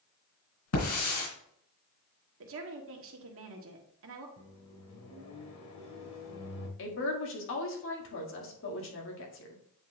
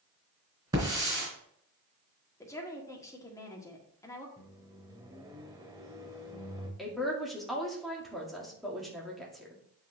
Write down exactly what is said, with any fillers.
But Germany thinks she can manage it, and I won't. A bird which is always flying towards us, but which never gets here.